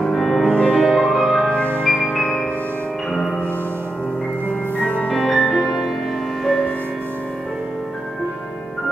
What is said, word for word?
(no speech)